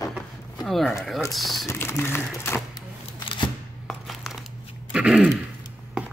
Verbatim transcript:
All right, let's see here.